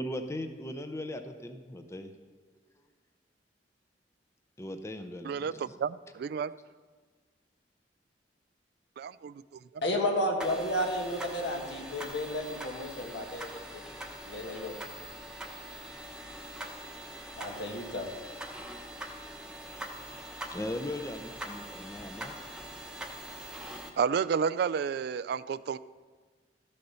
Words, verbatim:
Luate, una luele atatin, luate. Luate and luele. Luele to ring man. Ayo mama tuan ni ada ni ada lagi luele ni promotion lagi. Luele yo. Ada juga. Luele jadi. Alwe kalanga le angkotong.